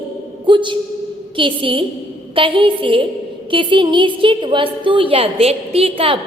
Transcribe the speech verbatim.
कुछ किसी कहीं से किसी निश्चित वस्तु या व्यक्ति का